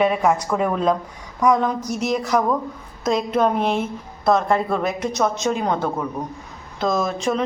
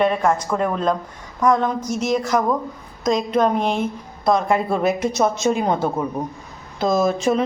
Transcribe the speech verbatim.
কাজ করে উঠলাম, ভাবলাম কি দিয়ে খাবো, তো একটু আমি এই তরকারি করবো, একটু চচ্চড়ি মতো করব। তো চলুন